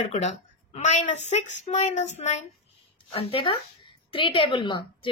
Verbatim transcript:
కూడా minus six minus nine అంతేనా three table మా